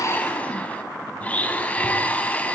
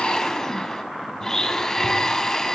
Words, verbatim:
(no speech)